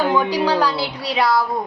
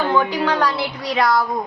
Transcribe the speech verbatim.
మొటిమలు అనేటివి రావు.